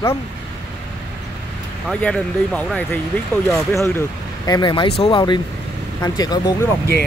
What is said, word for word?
lắm. Đó, gia đình đi mẫu này thì biết bao giờ mới hư được. Em này máy số bao riêng. Anh chị coi bốn cái bọc dè